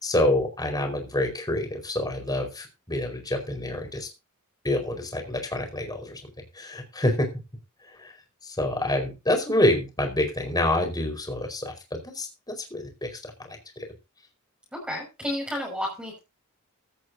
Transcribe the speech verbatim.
So, and I'm a very creative, so I love being able to jump in there and just build it's like electronic Legos or something. So I that's really my big thing. Now I do some other stuff, but that's that's really the big stuff I like to do. Okay. Can you kind of walk me